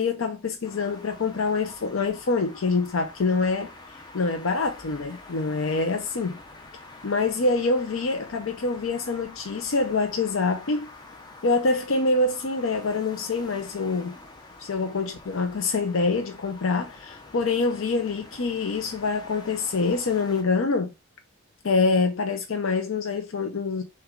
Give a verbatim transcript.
eu tava pesquisando para comprar um iPhone, um iPhone, que a gente sabe que não é, não é barato, né? Não é assim. Mas e aí eu vi, acabei que eu vi essa notícia do WhatsApp, eu até fiquei meio assim, daí agora eu não sei mais se eu, se eu vou continuar com essa ideia de comprar, porém eu vi ali que isso vai acontecer, se eu não me engano, é, parece que é mais nos iPhone, nos